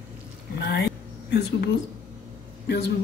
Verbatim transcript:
Mas meus bebês, meus bebês